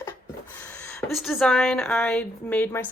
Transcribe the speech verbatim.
This design I made myself